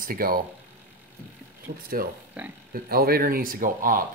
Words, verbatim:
to go. Hold still. Okay. The elevator needs to go up